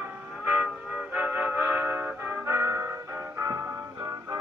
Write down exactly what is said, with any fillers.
(no speech)